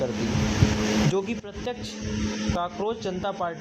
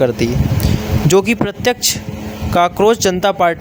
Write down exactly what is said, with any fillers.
करती, जो कि प्रत्यक्ष कांग्रेस जनता पार्टी